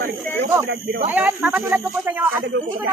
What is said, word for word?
Ayun, papatulad ko po sa inyo.